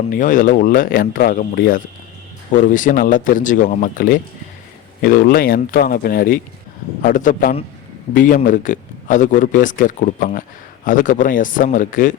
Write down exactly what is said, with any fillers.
பண்ணியும் இதில் உள்ளே என்ட்ரு ஆக முடியாது. ஒரு விஷயம் நல்லா தெரிஞ்சுக்கோங்க மக்களே. இது உள்ளே என்ட்ரு ஆன பின்னாடி அடுத்த பிளான் பிஎம் இருக்குது, அதுக்கு ஒரு பே ஸ்கேல் கொடுப்பாங்க. அதுக்கப்புறம் எஸ்எம் இருக்குது,